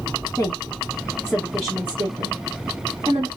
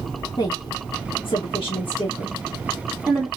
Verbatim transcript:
Thank you, said the fisherman stiffly. And the